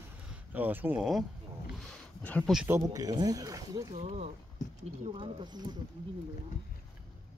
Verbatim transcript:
자, 숭어. 살포시 떠볼게요. 그래서 이 킬로그램 하니까 숭어도 이기는 거야.